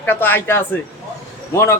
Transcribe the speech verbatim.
একটা তো আইতা আছে মনে